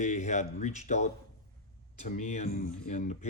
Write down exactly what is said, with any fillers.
They had reached out to me in, in the